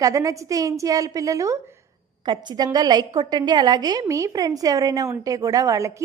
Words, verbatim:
కథ నచ్చితే ఏం చేయాలి పిల్లలు? ఖచ్చితంగా లైక్ కొట్టండి. అలాగే మీ ఫ్రెండ్స్ ఎవరైనా ఉంటే కూడా వాళ్ళకి